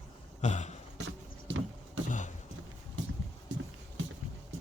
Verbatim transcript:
자.